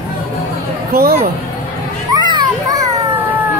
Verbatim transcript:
Come on.